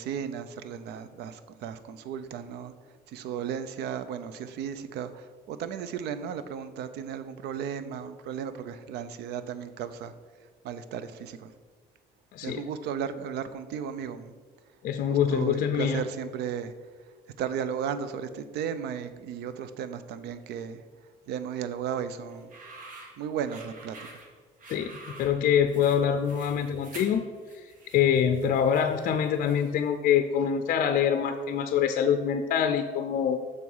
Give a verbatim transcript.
medicina, hacerle la- las, las consultas, ¿no? Si su dolencia, bueno, si es física, o también decirle, ¿no? La pregunta, ¿tiene algún problema? ¿Algún problema? Porque la ansiedad también causa malestares físicos. Es un Sí, gusto hablar, hablar contigo, amigo. es Un un gusto, el gusto y gusto es un mío. placer siempre estar dialogando sobre este tema y, y otros temas también que ya hemos dialogado y son muy buenas las pláticas. Sí, espero que pueda hablar nuevamente contigo. Eh, pero ahora justamente también tengo que comenzar a leer más temas sobre salud mental y cómo